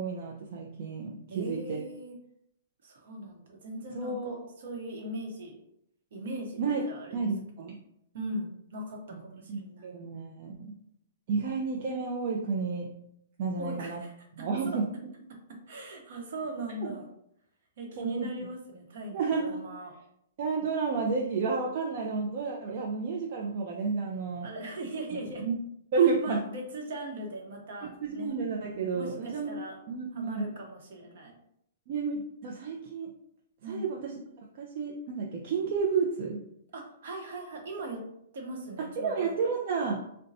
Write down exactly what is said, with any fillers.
みなって最近気づいて。ええ、そうなんだ。全然なんか、そそういうイメージ、イメージっう、ない、て言ったらあれないですか？ですけど、うん、なかったかもしれない。ですよね。意外にイケメン多い国なんじゃなおい、いかな。そう、あ、そうなんだ。え、気になりますね、タイのドラマ。タイドラマぜひ、うわ、わかんない。でもどうやろう。いや、もうミュージカルの方が全然あの、あれ、いやいやいや、というまあか、別ジャンルでまた別ジャンね、ルだけど、もしかした私も、らうんハマうん。るかもしれない。ね、みでも最近、うん。最後私、なんか昔、なんだっけ、緊急ブーツ。あ、はいはいはい。今やってますあ、ね、ちょうど。今やってるんだ。